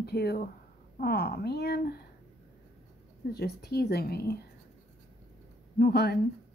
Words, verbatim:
Too. Aw, man. This is just teasing me. One.